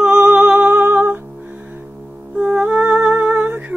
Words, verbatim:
Black